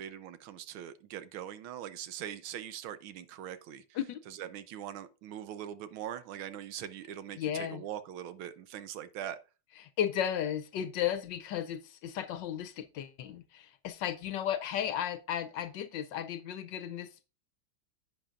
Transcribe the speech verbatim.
when it comes to get going though? Like, s- say say you start eating correctly, Mhm. does that make you want to move a little bit more? Like, I know you said you, it'll make you take a Yeah. walk a little bit and things like that. It does, it does because it's it's like a holistic thing. It's like, "You know what? Hey, I I I did this. I did really good in this